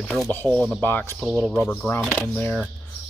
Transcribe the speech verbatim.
I drilled a hole in the box, put a little rubber grommet in there,